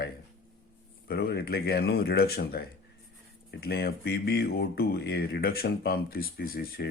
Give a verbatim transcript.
થાય, બરાબર. એટલે કે એનું રિડક્શન થાય. એટલે અહીંયા પીબી ઓ ટુ એ રિડક્શન પામતી સ્પીસીસ છે.